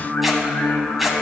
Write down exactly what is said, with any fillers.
(no speech)